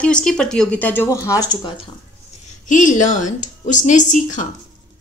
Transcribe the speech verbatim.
कि उसकी प्रतियोगिता जो वो हार चुका था। He learned, उसने सीखा